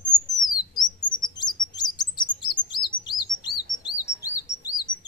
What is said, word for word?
(no speech)